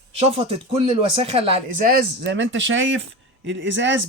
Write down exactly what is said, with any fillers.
شفطت كل الوساخه اللي على الازاز. زي ما انت شايف الازاز